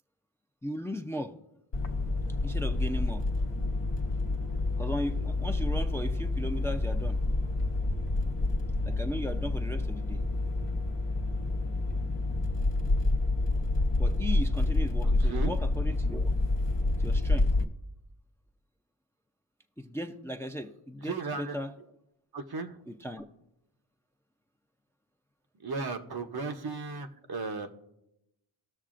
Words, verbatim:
You will lose more instead of gaining more. Because when you, once you run for a few kilometers, you are done. Like I mean, you are done for the rest of the day. But he is continuing working, so you work according to your to your strength. It gets, like I said, it He gets is an better okay. with time. Yeah, progressive. Uh,